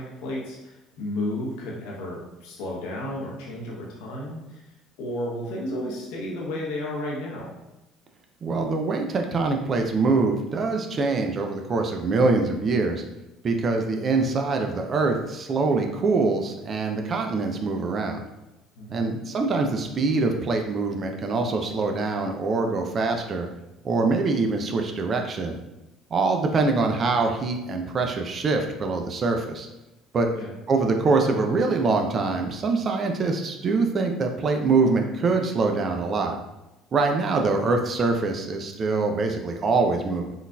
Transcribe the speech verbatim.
plates move could ever slow down or change over time? Or will things always stay the way they are right now? Well, the way tectonic plates move does change over the course of millions of years because the inside of the Earth slowly cools and the continents move around. And sometimes the speed of plate movement can also slow down or go faster, or maybe even switch direction, all depending on how heat and pressure shift below the surface. But Okay. over the course of a really long time, some scientists do think that plate movement could slow down a lot. Right now, though, Earth's surface is still basically always moving.